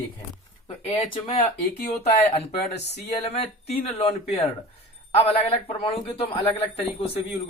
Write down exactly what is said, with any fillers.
एक है, तो H में एक ही होता है अनपेयर्ड, Cl में तीन लॉन पेयर्ड। अब अलग अलग परमाणु के तो हम अलग अलग तरीकों से भी